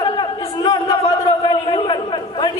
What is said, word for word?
is not the father of any human, but